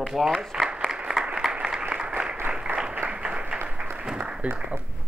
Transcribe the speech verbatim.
Applause.